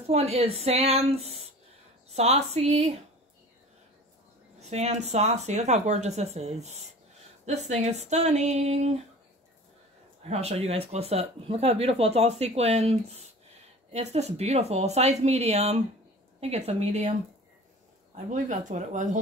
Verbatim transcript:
This one is Sans Saucy. Sans Saucy. Look how gorgeous this is. This thing is stunning. I'll show you guys close up. Look how beautiful. It's all sequins. It's just beautiful. Size medium. I think it's a medium. I believe that's what it was.